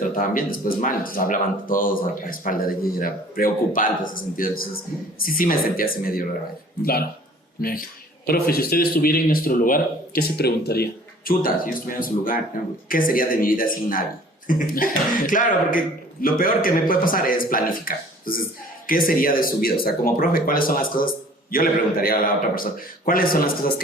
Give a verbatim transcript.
trataban bien, después mal. Entonces hablaban todos a la espalda de ella y era preocupante ese sentido. Entonces sí, sí me sentía así medio raro. Claro. Bien. Profe, si usted estuviera en nuestro lugar, ¿qué se preguntaría? Chuta, si yo estuviera en su lugar, ¿qué sería de mi vida sin nadie? Claro, porque lo peor que me puede pasar es planificar. Entonces, ¿qué sería de su vida? O sea, como profe, ¿cuáles son las cosas? Yo le preguntaría a la otra persona, ¿cuáles son las cosas que